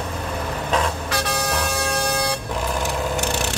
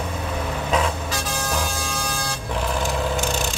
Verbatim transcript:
(no speech)